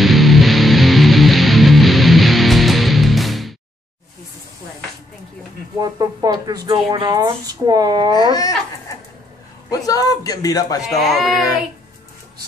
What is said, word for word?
What the fuck is going on, squad? What's up? Getting beat up by Star over here.